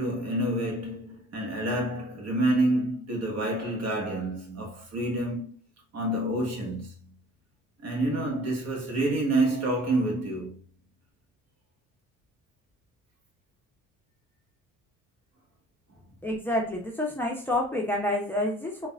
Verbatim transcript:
to innovate and adapt, remaining to the vital guardians of freedom on the oceans. And you know, this was really nice talking with you. Exactly. This was nice topic, and I, I just